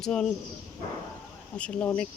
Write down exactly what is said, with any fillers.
জন আসলে অনেক